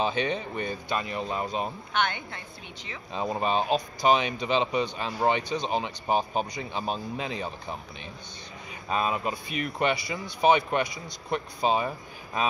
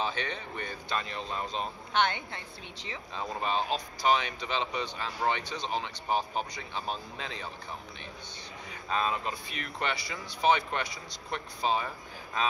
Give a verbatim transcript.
are here with Danielle Lauzon. Hi, nice to meet you. Uh, one of our off-time developers and writers at Onyx Path Publishing, among many other companies. And I've got a few questions, five questions, quick fire.